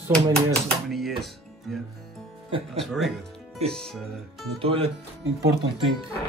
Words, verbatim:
So many years. So many years. Yeah. That's very good. It's uh, the toilet, important thing.